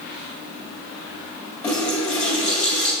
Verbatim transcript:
(no speech)